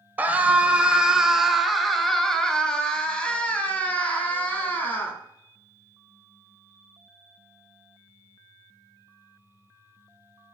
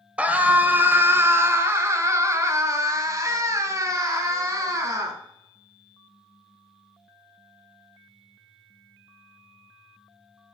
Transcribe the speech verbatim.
(no speech)